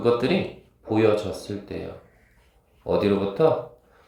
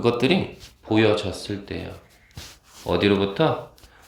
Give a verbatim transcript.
그것들이 보여졌을 때예요. 어디로부터?